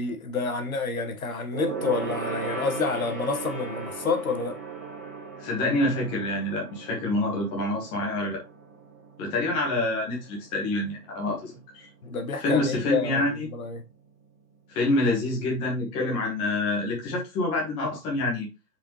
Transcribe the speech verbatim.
ده عن يعني كان على النت ولا على يعني قصدي على منصة من المنصات ولا لا؟ صدقني ما فاكر يعني، لا مش فاكر منصة طبعا منصة معينة ولا لا، بس تقريبا على نتفليكس تقريبا يعني على ما اتذكر. ده بيحكي فيلم عن بس ايه فيلم ده يعني ولا ايه؟ فيلم لذيذ جدا، نتكلم عن اللي اكتشفت فيه بعد ان اصلا يعني